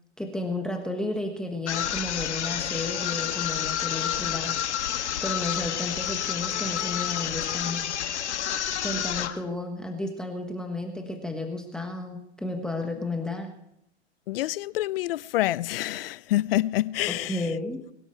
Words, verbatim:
que tengo un rato libre y quería como ver una serie, como una película, pero no sé, hay tantas opciones que no sé ni a dónde están. Cuéntame tú, ¿has visto algo últimamente que te haya gustado, que me puedas recomendar? Yo siempre miro Friends. Ok.